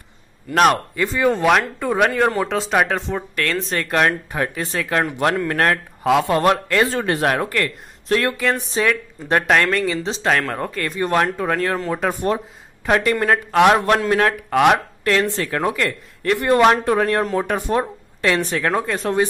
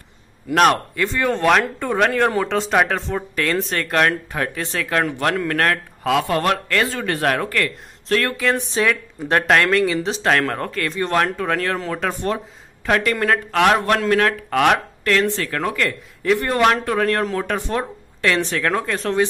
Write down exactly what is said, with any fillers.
Now, if you want to run your motor starter for ten seconds, thirty seconds, one minute, half hour as you desire, okay. So you can set the timing in this timer, okay. If you want to run your motor for thirty minutes or one minute or ten seconds, okay. If you want to run your motor for ten seconds, okay. So we